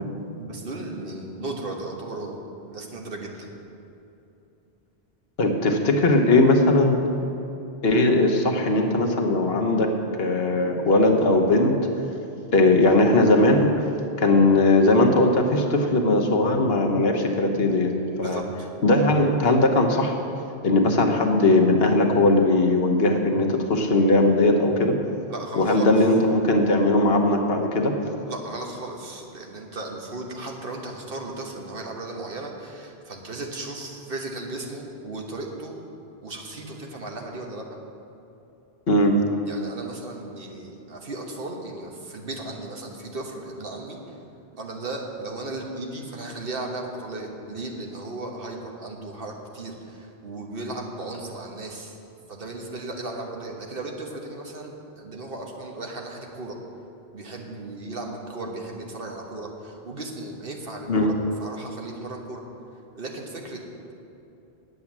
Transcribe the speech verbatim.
بس دول ندرة، تعتبروا ناس نادرة جدا. طيب تفتكر ايه مثلا، ايه الصح ان انت مثلا لو عندك آه، ولد او بنت، آه، يعني احنا زمان كان آه، زي ما انت قلت مفيش طفل ما صغير ما ما لعبش كاراتيه ديت. بالظبط. فده هل هل ده كان صح ان مثلا حد من اهلك هو اللي بيوجهك ان انت تخش اللعبة ديت او كده؟ لا غلط وهل ده اللي انت خالص. ممكن تعمله مع ابنك بعد كده؟ لا غلط خالص، لان انت المفروض حتى لو انت هتختار لطفل ان هو يلعب رياضه معينه، فانت لازم تشوف فيزيكال جسمه وطريقته وشخصيته بتنفع مع اللعبه دي ولا لا. امم. يعني انا مثلا يعني في اطفال، يعني في البيت عندي مثلا في طفل ابن عمي، انا ده لو انا اللي بايدي فانا هخليه يلعب لعبه قتاليه. ليه؟ لان هو هايبر، عنده حركه كتير وبيلعب بعنف مع الناس، فده بالنسبه لي لا، يلعب لعبه قتاليه. لكن لو لقيت طفل تاني مثلا دماغه اصلا رايحه ناحيه الكوره، بيحب يلعب بالكور، بيحب يتفرج على كوره وجسمه هينفع للكوره، امم. فهروح اخليه يتمرن كوره. لكن فكره